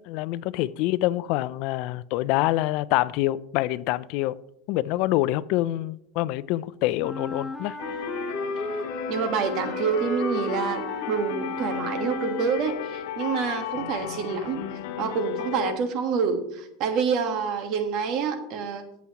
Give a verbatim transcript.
là mình có thể chi tầm khoảng à, tối đa là, là tám triệu, bảy đến tám triệu. Không biết nó có đủ để học trường vào mấy trường quốc tế ổn ổn ổn không đấy. Nhưng mà bảy tám triệu thì mình nghĩ là đủ thoải mái đi học trường tư đấy, nhưng mà không phải là xịn lắm và cũng không phải là trường song ngữ. Tại vì uh, hiện nay uh,